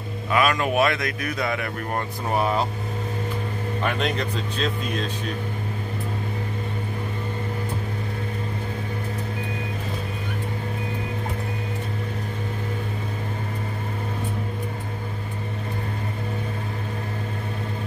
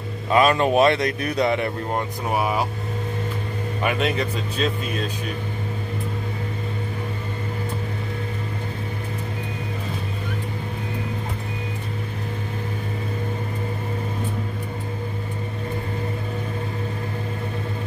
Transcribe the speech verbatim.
I don't know why they do that every once in a while. I think it's a Jiffy issue.